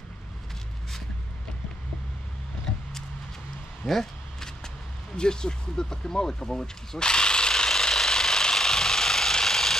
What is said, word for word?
Nie? Gdzieś coś, kurde, takie małe kawałeczki, coś.